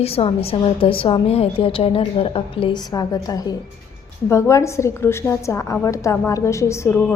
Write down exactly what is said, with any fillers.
स्वामी समर्थ. स्वामी आहेत या चॅनलवर आपले स्वागत आहे. भगवान श्रीकृष्णाचा आवडता मार्गशीर्ष सुरू